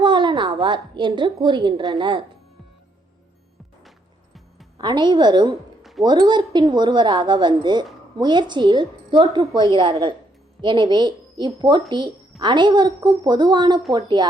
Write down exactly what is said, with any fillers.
ஆவார் என்று கூறுகின்றனர். அனைவரும் ஒருவர் பின் ஒருவராக வந்து முயற்சியில் தோற்று போகிறார்கள். எனவே இப்போட்டி அனைவருக்கும் பொதுவான போட்டியாக